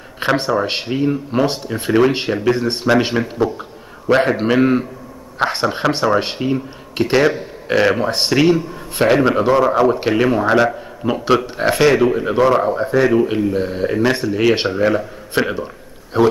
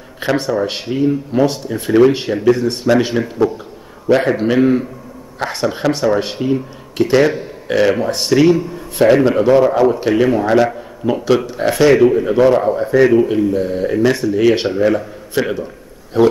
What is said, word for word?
خمسة وعشرين most influential business management book، واحد من احسن خمسة وعشرين كتاب مؤثرين في علم الاداره، او اتكلموا على نقطه افادوا الاداره او افادوا الناس اللي هي شغاله في الاداره.